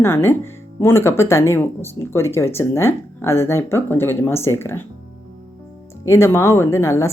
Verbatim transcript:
நான் மூணு கப்பு தண்ணி கொதிக்க வச்சுருந்தேன். அதுதான் இப்போ கொஞ்சம் கொஞ்சமாக சேர்க்குறேன். இந்த மாவு வந்து நல்லா